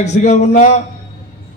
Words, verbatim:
గా ఉన్నా